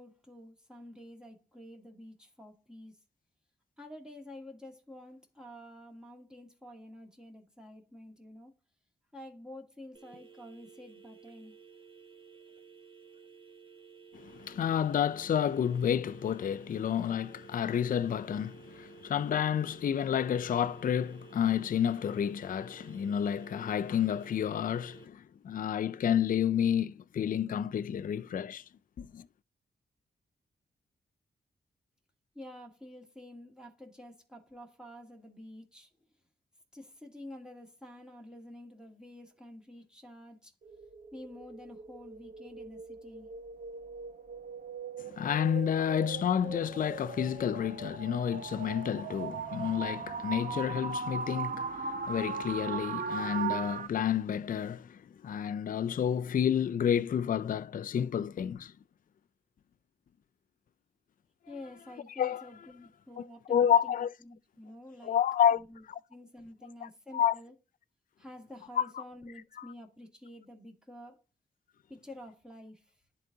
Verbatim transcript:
Too. Some days I crave the beach for peace. Other days I would just want uh, mountains for energy and excitement, you know. Like both feels like a reset button. Uh, that's a good way to put it, you know, like a reset button. Sometimes, even like a short trip, uh, it's enough to recharge, you know, like uh, hiking a few hours, uh, it can leave me feeling completely refreshed. Yeah, I feel same after just couple of hours at the beach. Just sitting under the sun or listening to the waves can recharge me more than a whole weekend in the city. And uh, it's not just like a physical recharge, you know, it's a mental too, you know, like nature helps me think very clearly and uh, plan better and also feel grateful for that uh, simple things. Yes, I feel so grateful after visiting the beach, you know, like um, visiting something as simple as the horizon makes me appreciate the bigger picture of life.